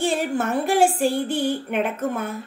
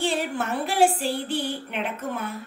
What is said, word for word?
மங்கள செய்தி நடக்குமா?